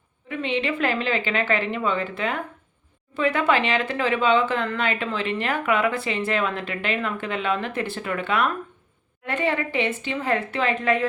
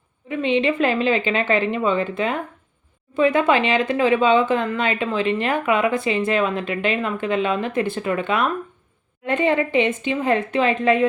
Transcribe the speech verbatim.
ഒരു മീഡിയം ഫ്ലെയിമിൽ വെക്കണേ, കരിഞ്ഞു പോകരുത്. ഇപ്പോഴത്തെ പനിയാരത്തിൻ്റെ ഒരു ഭാഗമൊക്കെ നന്നായിട്ട് മൊരിഞ്ഞ് കളറൊക്കെ ചേഞ്ച് ആയി വന്നിട്ടുണ്ട്. ഇനി നമുക്കിതെല്ലാം ഒന്ന് തിരിച്ചിട്ട് കൊടുക്കാം. വളരെയേറെ ടേസ്റ്റിയും ഹെൽത്തിയും ആയിട്ടുള്ള ഈ